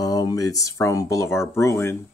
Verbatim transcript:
Um, it's from Boulevard Brewing.